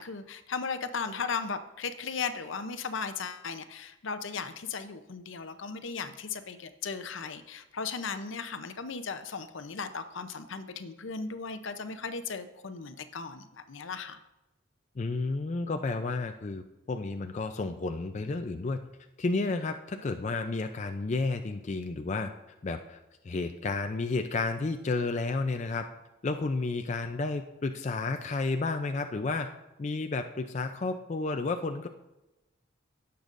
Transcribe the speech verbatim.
คือทำอะไรก็ตามถ้าเราแบบเครียดๆหรือว่าไม่สบายใจเนี่ยเราจะอยากที่จะอยู่คนเดียวแล้วก็ไม่ได้อยากที่จะไปเกเจอใครเพราะฉะนั้นเนี่ยค่ะมันก็มีจะส่งผลนี่แหละต่อความสัมพันธ์ไปถึงเพื่อนด้วยก็จะไม่ค่อยได้เจอคนเหมือนแต่ก่อนแบบเนี้ยแหละค่ะอืมก็แปลว่าคือพวกนี้มันก็ส่งผลไปเรื่องอื่นด้วยทีนี้นะครับถ้าเกิดว่ามีอาการแย่จริงๆหรือว่าแบบเหตุการณ์มีเหตุการณ์ที่เจอแล้วเนี่ยนะครับแล้วคุณมีการได้ปรึกษาใครบ้างไหมครับหรือว่ามีแบบปรึกษาครอบครัวหรือว่าคน